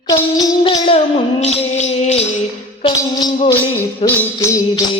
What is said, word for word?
ಕಂಗಳ ಮುಂದೆ ಕಂಗೊಳಿಸುತ್ತಿದೆ.